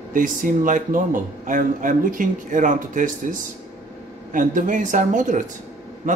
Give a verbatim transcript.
they seem like normal. I'm, I'm looking around to test this, and the veins are moderate.